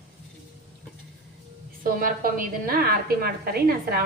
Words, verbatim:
ಸೋಮವಾರಕ್ಕೊಮ್ಮೆ ಇದನ್ನ ಆರತಿ ಮಾಡ್ತಾರೆ. ನಾ ಶ್ರಾವಣ